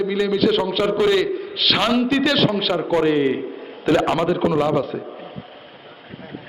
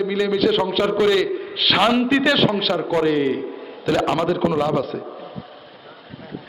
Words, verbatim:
মিলেমিশে সংসার করে শান্তিতে সংসার করে, তাহলে আমাদের কোনো লাভ আছে?